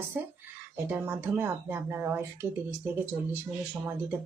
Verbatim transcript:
আছে। এটার মাধ্যমে আপনি আপনার ওয়াইফকে তিরিশ থেকে চল্লিশ মিনিট সময় দিতে